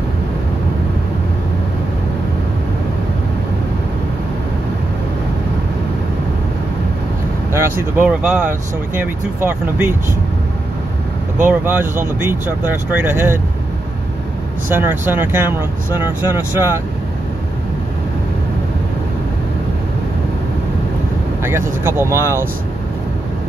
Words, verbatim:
There I see the Beau Rivage, so we can't be too far from the beach. The Beau Rivage is on the beach up there straight ahead. Center, center camera, center, center shot. I guess it's a couple of miles.